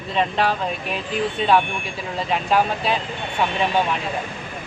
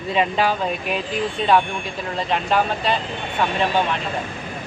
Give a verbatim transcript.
ഇത് രണ്ടാം K T U സിയുടെ ആഭിമുഖ്യത്തിലുള്ള രണ്ടാമത്തെ സംരംഭമാണിത്.